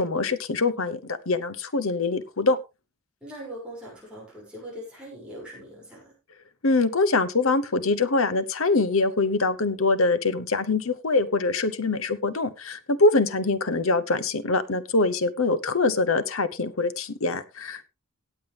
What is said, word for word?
模式挺受欢迎的，也能促进邻里的互动。那如果共享厨房普及，会对餐饮业有什么影响啊？嗯，共享厨房普及之后呀，那餐饮业会遇到更多的这种家庭聚会或者社区的美食活动，那部分餐厅可能就要转型了，那做一些更有特色的菜品或者体验。